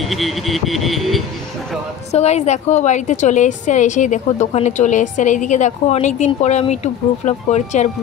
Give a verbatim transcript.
so guys দেখো বাড়িতে চলে এসেছে আর এসেই দেখো দোকানে চলে এসেছে আর এইদিকে দেখো অনেক দিন পরে আমি একটু ভ্রু ফ্লপ করছি আর